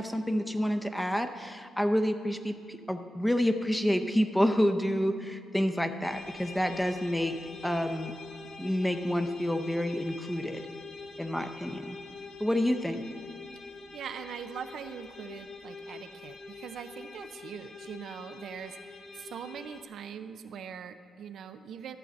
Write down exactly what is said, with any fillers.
something that you wanted to add, I really appreciate uh, really appreciate people who do things like that, because that does make um, make one feel very included, in my opinion. But what do you think? Yeah, and I love how you included like etiquette, because I think that's huge. You know, there's so many times where, you know, even